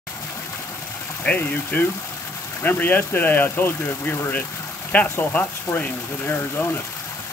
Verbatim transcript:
Hey YouTube, remember yesterday I told you that we were at Castle Hot Springs in Arizona.